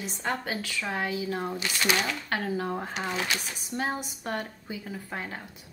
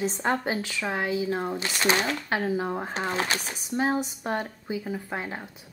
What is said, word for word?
this up and try, you know, the smell. I don't know how this smells, but we're gonna find out.